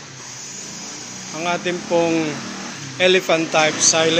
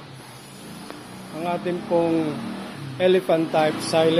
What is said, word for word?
ang ating pong elephant type silent